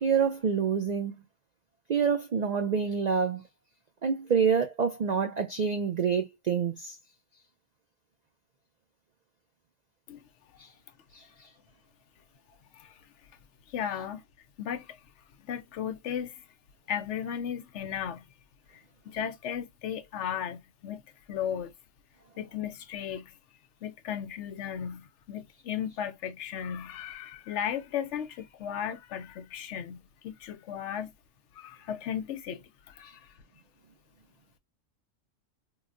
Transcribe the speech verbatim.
fear of losing, fear of not being loved, and fear of not achieving great things. Yeah, but the truth is, everyone is enough, just as they are, with flaws, with mistakes, with confusions, with imperfections. Life doesn't require perfection, it requires authenticity.